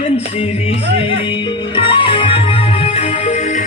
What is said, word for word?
சிரி சிரி